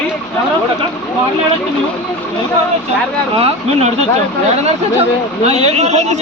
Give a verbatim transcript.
నడిచొచ్చా